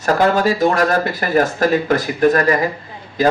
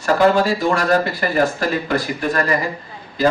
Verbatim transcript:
सकाळमध्ये दोन हजार पेक्षा जास्त लेख प्रसिद्ध झाले आहेत.